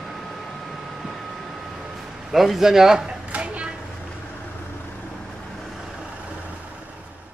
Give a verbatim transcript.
Do widzenia.